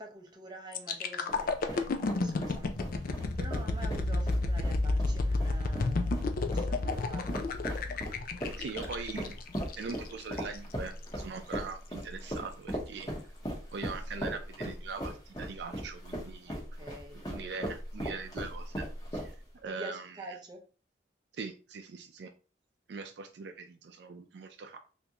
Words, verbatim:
questa cultura in materia di però non ho mai avuto la fortuna di andarci. Eh, sì, io poi se non tifoso della Juve sono ancora interessato perché voglio anche andare a vedere una partita di calcio, quindi okay. unire, unire le due cose. Ti piace um, il calcio? Sì, sì, sì, sì, sì. Il mio sport preferito, sono molto fan.